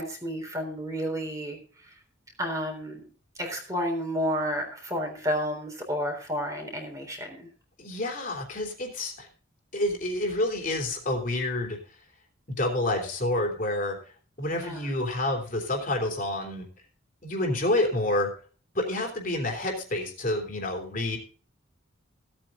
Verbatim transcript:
prevents me from really um, exploring more foreign films or foreign animation. Yeah, 'cause it's it it really is a weird double-edged sword where whenever Yeah. you have the subtitles on, you enjoy it more, but you have to be in the headspace to, you know, read